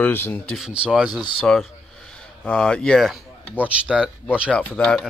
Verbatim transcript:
and different sizes. So uh, yeah, watch that. Watch out for that.